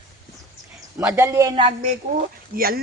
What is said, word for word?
ಮೊದಲು ಏನಾಗಬೇಕು ಎಲ್ಲ